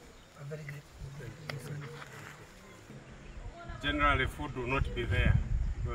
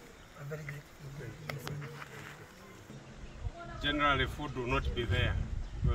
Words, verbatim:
Generally, food will not be there.